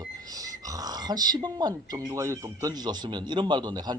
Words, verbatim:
한 십억만 좀 누가 좀 던져줬으면 이런 말도 내가 한